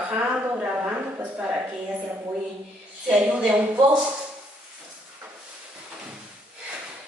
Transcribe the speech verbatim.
Trabajando, grabando, pues para que ella se apoye, se ayude un poco.